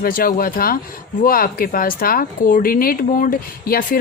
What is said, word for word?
बचा हुआ था वो आपके पास था कोऑर्डिनेट मोड या फिर